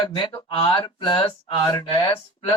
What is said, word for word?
सकते हैं तो are plus are dash plus